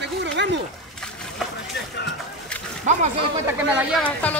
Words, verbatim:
Seguro, vamos. Vamos a hacer cuenta que me la llevan hasta los